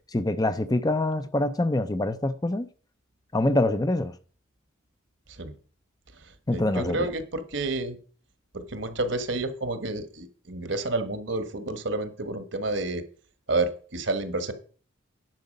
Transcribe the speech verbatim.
Si te clasificas para Champions y para estas cosas, aumentan los ingresos. Sí. Eh, Entonces no Yo sé creo que tú. es porque, porque muchas veces ellos como que ingresan al mundo del fútbol solamente por un tema de, a ver, quizás la inversión